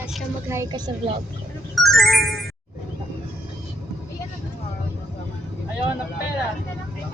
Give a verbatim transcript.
Basta mag-hi ka sa vlog. Ayaw na pera.